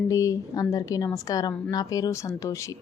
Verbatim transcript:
అండి అందరికీ నమస్కారం. నా పేరు సంతోషి.